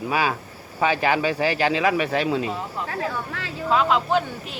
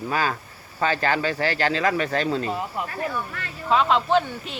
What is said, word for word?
มาพระอาจารย์ไปใส่อาจารย์นิรันดร์ไปใส่มือนี่ขอขอบคุณขอขอบคุณที่